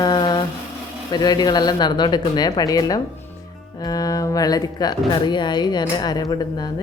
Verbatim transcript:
പരിപാടികളെല്ലാം നടന്നുകൊണ്ടിരിക്കുന്നത്. പണിയെല്ലാം വെള്ളരിക്ക കറിയായി ഞാൻ അരവിടുന്നതാണ്.